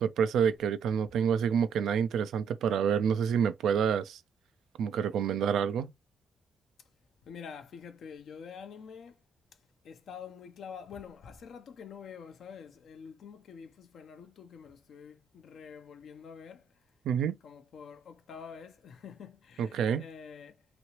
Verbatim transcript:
sorpresa de que ahorita no tengo así como que nada interesante para ver. No sé si me puedas como que recomendar algo. Pues mira, fíjate, yo de anime he estado muy clavado. Bueno, hace rato que no veo, ¿sabes? El último que vi pues fue Naruto, que me lo estoy revolviendo a ver, Ujú. como por octava vez. Ok. eh,